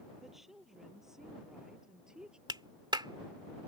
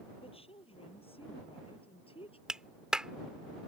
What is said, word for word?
The children sing right and teach